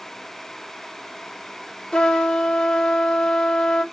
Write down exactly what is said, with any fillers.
(no speech)